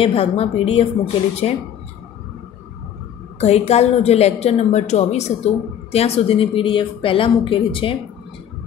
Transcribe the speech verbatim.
એ ભાગમાં પીડીએફ મૂકેલી છે. ગઈકાલનું જે લેક્ચર નંબર ચોવીસ હતું ત્યાં સુધીની પીડીએફ પહેલાં મૂકેલી છે.